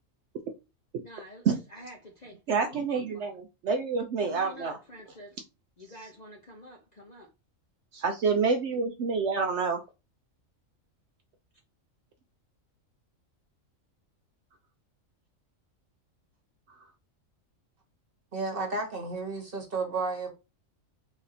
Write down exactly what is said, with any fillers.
No, it was just I had to take Yeah, I can hear you now. Maybe it was me. Come I don't on know. up, Princess. You guys want to come up? Come up. I said maybe it was me. I don't know. Yeah, like I can hear you, Sister Brian.